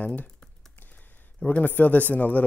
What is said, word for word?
And we're going to fill this in a little